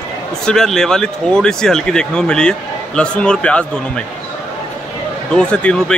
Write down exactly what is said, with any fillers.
उससे भी ले वाली थोड़ी सी हल्की देखने को मिली है, लहसुन और प्याज दोनों में दो से तीन रुपये